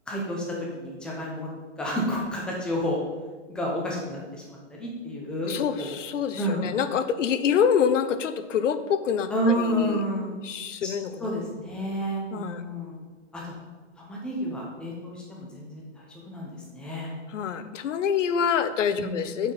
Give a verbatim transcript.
解凍した時にじゃがいもがこう形をがおかしくなってしまったりっていう、そうこそうでううん。すよね。なんかあと、い色もなんかちょっと黒っぽくなっうたりーん。するのかな。そうですね。うはい。ん。あ、でも玉ねぎは冷凍しても全然大丈夫なんですね。はい。玉ねぎは大丈夫ですね。